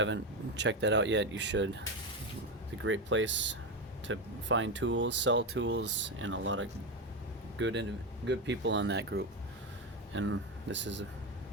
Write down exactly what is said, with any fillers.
haven't checked that out yet, you should. It's a great place to find tools, sell tools, and a lot of good good people on that group. And this is a